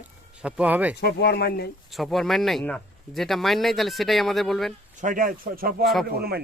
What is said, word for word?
সাত পোয়া হবে? ছ পোয়ার মান নেই। ছ পোয়ার মান নাই? না। যেটা মান নাই তাহলে সেটাই আমাদের বলবেন। ছয়টা ছ পোয়ার কোনো মান